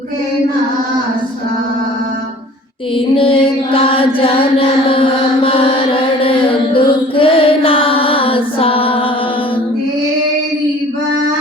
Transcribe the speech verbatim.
तिनका जन्म मरण दुख नासा।